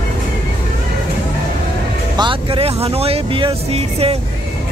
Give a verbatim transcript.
बात करें Hanoi beer seat से